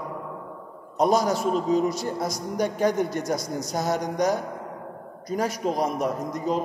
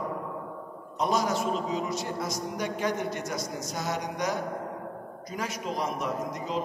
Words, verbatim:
Allah Resulü buyurur ki, əslində Qədir gecəsinin səhərində günəş doğanda, indi